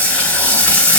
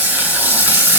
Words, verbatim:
(no speech)